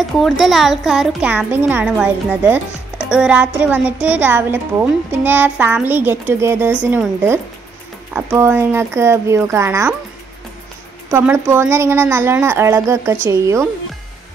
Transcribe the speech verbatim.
കൂടുതൽ ആൾക്കാർ ക്യാമ്പിങ്ങിനാണ് വരുന്നത്. രാത്രി വന്നിട്ട് രാവിലെ പോവും. പിന്നെ ഫാമിലി ഗെറ്റ് ടുഗെദേഴ്സിനും ഉണ്ട്. അപ്പോൾ നിങ്ങൾക്ക് വ്യൂ കാണാം. അപ്പോൾ നമ്മൾ പോകുന്നേരം ഇങ്ങനെ നല്ലോണം ഇളകുകയൊക്കെ ചെയ്യും.